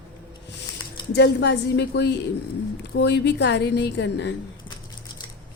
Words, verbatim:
जल्दबाजी में कोई कोई भी कार्य नहीं करना है।